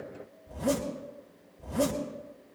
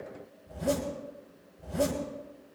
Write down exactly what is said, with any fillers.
(no speech)